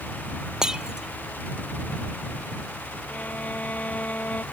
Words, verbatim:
(no speech)